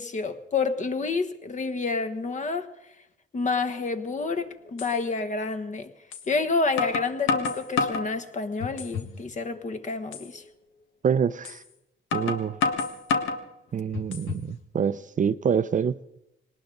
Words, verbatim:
Port Louis, Rivière-Noire, Magdeburg, Bahía Grande. Yo digo Bahía Grande, es lo único que suena a español y dice República de Mauricio. Pues, uh, mm, pues sí, puede ser.